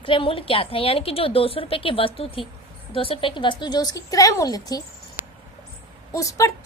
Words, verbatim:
क्रय मूल्य क्या था, यानी कि जो दो सौ रुपये की वस्तु थी, दो सौ रुपये की वस्तु जो उसकी क्रय मूल्य थी उस पर